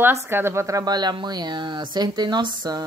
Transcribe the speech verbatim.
lascada pra trabalhar amanhã, vocês não tem noção.